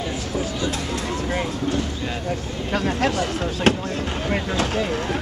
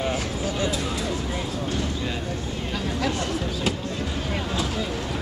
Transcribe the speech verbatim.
That's great. Yeah. It doesn't have headlights though, so you can only right there.